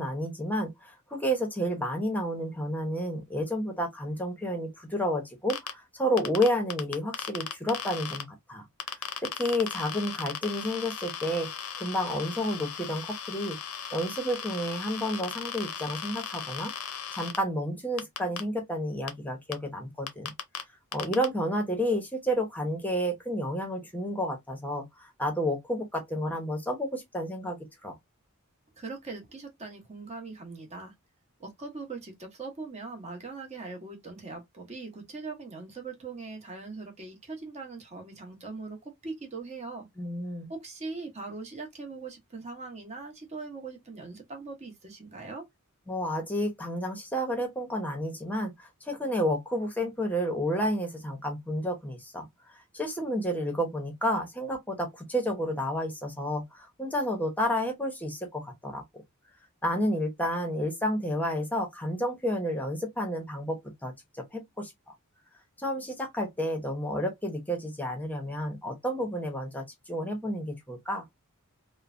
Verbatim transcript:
아니지만 후기에서 제일 많이 나오는 변화는 예전보다 감정 표현이 부드러워지고 서로 오해하는 일이 확실히 줄었다는 점 같아. 특히 작은 갈등이 생겼을 때 금방 언성을 높이던 커플이 연습을 통해 한 번 더 상대 입장을 생각하거나 잠깐 멈추는 습관이 생겼다는 이야기가 기억에 남거든. 어, 이런 변화들이 실제로 관계에 큰 영향을 주는 것 같아서 나도 워크북 같은 걸 한번 써보고 싶다는 생각이 들어. 그렇게 느끼셨다니 공감이 갑니다. 워크북을 직접 써보면 막연하게 알고 있던 대화법이 구체적인 연습을 통해 자연스럽게 익혀진다는 점이 장점으로 꼽히기도 해요. 음. 혹시 바로 시작해보고 싶은 상황이나 시도해보고 싶은 연습 방법이 있으신가요? 뭐 아직 당장 시작을 해본 건 아니지만 최근에 워크북 샘플을 온라인에서 잠깐 본 적은 있어. 실습 문제를 읽어보니까 생각보다 구체적으로 나와 있어서 혼자서도 따라 해볼 수 있을 것 같더라고. 나는 일단 일상 대화에서 감정 표현을 연습하는 방법부터 직접 해보고 싶어. 처음 시작할 때 너무 어렵게 느껴지지 않으려면 어떤 부분에 먼저 집중을 해보는 게 좋을까?